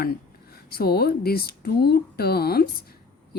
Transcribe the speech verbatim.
one. So these two terms